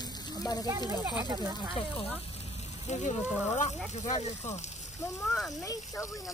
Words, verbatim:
Bạn cái gì là kho cho người ăn sạch khó. Cái gì mà có lại, chúng ta được khó. Mama, make so